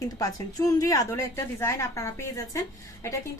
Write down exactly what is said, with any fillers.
কিন্তু পাচ্ছেন চুনরি আদলে একটা ডিজাইন আপনারা পেয়ে যাচ্ছেন। এটা কিন্তু